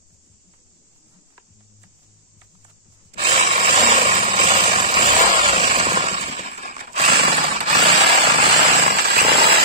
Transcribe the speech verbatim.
(no speech)